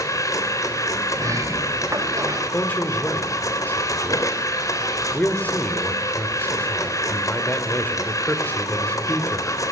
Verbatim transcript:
Sancho was right. What? We'll see what Percy said, and by that measure will Percy then do to her.